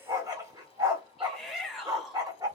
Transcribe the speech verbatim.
(no speech)